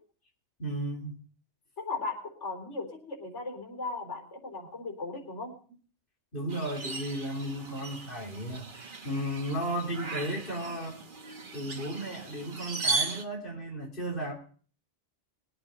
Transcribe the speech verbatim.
Ừm, Chắc là bạn cũng có nhiều trách nhiệm về gia đình nên ra là bạn sẽ phải làm công việc cố định, đúng không? đúng rồi, tại vì là mình còn phải, ừm, lo kinh tế cho từ bố mẹ đến con cái nữa, cho nên là chưa dám.